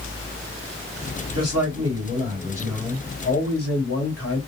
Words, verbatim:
Just like me when I was young, always in one type